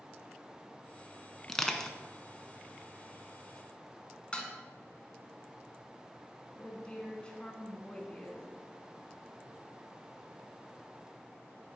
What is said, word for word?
Oh dear, charming boy he is.